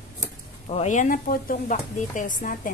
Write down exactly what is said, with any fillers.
O, ayan na po itong back details natin.